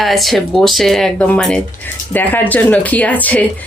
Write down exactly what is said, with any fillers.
আছে বসে একদম মানে দেখার জন্য কি আছে